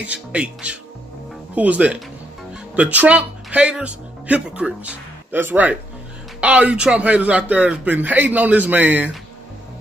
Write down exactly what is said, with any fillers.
H H. Who was that? The Trump haters, hypocrites. That's right. All you Trump haters out there has been hating on this man